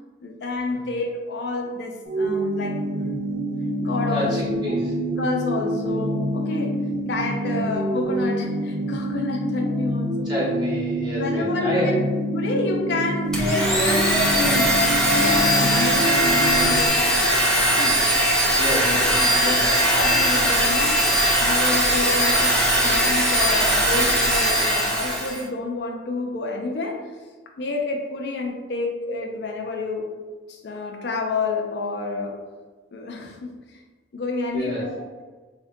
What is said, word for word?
and take all this um, like mm, curd Yeah, also, chickpeas. curls also, okay, that uh, coconut coconut chutney also. Chutney. Yes, yes. Whenever I today today you can taste just ghee. yes, yes, I was talking to you know I was uh, just making uh, those like uh, if you don't want to go anywhere, make it puri and take it whenever you uh, travel or uh, going anywhere. yes.